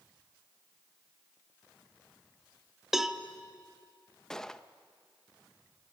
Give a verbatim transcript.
(no speech)